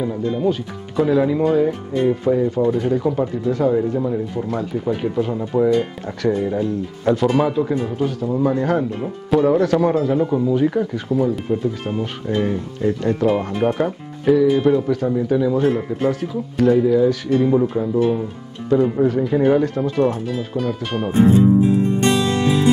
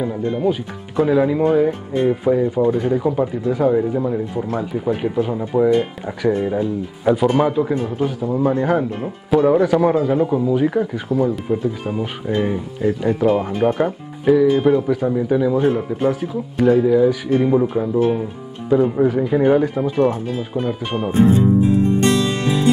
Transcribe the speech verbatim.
de la música, con el ánimo de eh, favorecer el compartir de saberes de manera informal, que cualquier persona puede acceder al, al formato que nosotros estamos manejando, ¿no? Por ahora estamos arrancando con música, que es como el fuerte que estamos eh, eh, eh, trabajando acá, eh, pero pues también tenemos el arte plástico. La idea es ir involucrando, pero pues en general estamos trabajando más con arte sonoro.